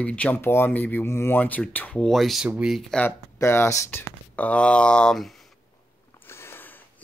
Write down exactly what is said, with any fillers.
Maybe jump on maybe once or twice a week at best. Um,